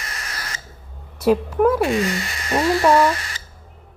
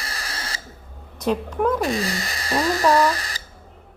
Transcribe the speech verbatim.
చెప్పు మరి ఏమిటో.